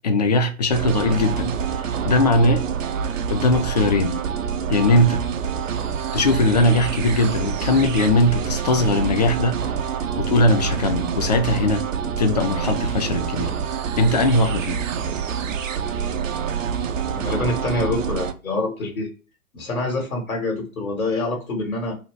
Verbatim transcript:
النجاح بشكل ضئيل جدا. ده معناه قدامك خيارين، يا ان انت تشوف ان ده نجاح كبير جدا وتكمل، يا ان انت تستصغر النجاح ده وتقول انا مش هكمل، وساعتها هنا تبدا مرحله الفشل الكبير. انت انهي واحده فيهم؟ غالبا التانية يا دكتور، يعني ده أقرب تشبيه. بس أنا عايز أفهم حاجة يا دكتور، هو ده إيه علاقته بإن أنا